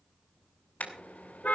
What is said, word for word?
(no speech)